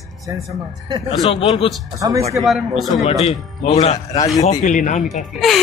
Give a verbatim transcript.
सेंसमा। अशोक बोल कुछ हम इसके बारे में राजनीति के लिए नाम ही काफी